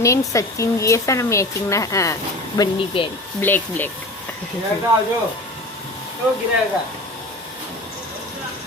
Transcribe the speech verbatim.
ને સચિન જે છે ને મેચિંગ ના બંડી પેન બ્લેક બ્લેક